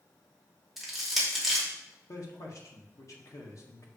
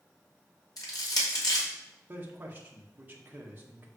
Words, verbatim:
First question which occurs in